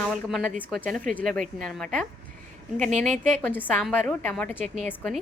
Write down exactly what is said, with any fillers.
మామూలుగా మొన్న తీసుకొచ్చాను, ఫ్రిడ్జ్లో పెట్టినా అనమాట. ఇంకా నేనైతే కొంచెం సాంబారు టమాటో చట్నీ వేసుకొని